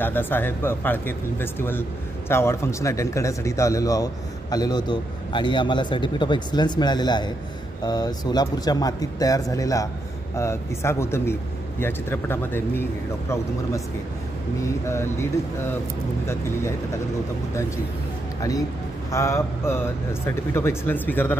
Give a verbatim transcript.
Dadasaheb Phalke film फेस्टिवलचा award function attend करण्यासाठी इथं आलेलो आहो आलेलो होतो आणि आम्हाला सर्टिफिकेट ऑफ एक्सलन्स मिळालेला आहे। सोलापूरच्या मातीत तयार झालेला किस्सा गौतमी या चित्रपटामध्ये मी डॉक्टर औदुंबर मस्के मी लीड भूमिका केलेली आहे तथागत गौतम बुद्धांची आणि हा सर्टिफिकेट ऑफ एक्सलन्स स्वीकारताना